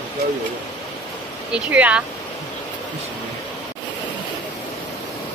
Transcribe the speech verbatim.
加油！你去啊！不行。